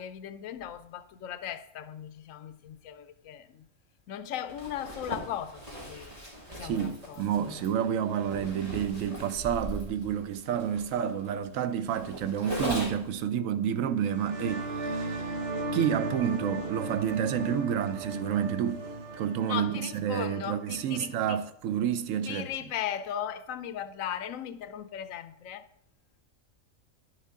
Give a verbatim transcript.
Evidentemente avevo sbattuto la testa quando ci siamo messi insieme, perché non c'è una sola cosa su cui siamo d'accordo. Sì, mo, se ora vogliamo parlare de- de- del passato, di quello che è stato, non è stato, la realtà dei fatti è che abbiamo un figlio che ha questo tipo di problema e chi appunto lo fa diventare sempre più grande sei sicuramente tu, col tuo modo No, di ti essere rispondo, ti, ti, progressista, ti- futuristico, ti eccetera, eccetera. ripeto e fammi parlare, non mi interrompere sempre.